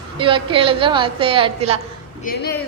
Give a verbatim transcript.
ಇವಾಗ ಕೇಳಿದ್ರೆ ಮಾತೇ ಆಡ್ತಿಲ್ಲ. ಏನೇ